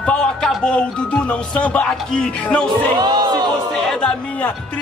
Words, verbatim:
Pau acabou, o Dudu não samba aqui. Não sei se você é da minha